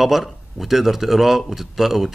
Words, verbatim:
خبر وتقدر تقراه وتت...